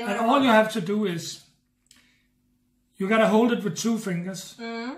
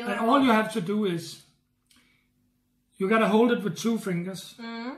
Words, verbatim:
And all you have to do is, you gotta hold it with two fingers. Mm.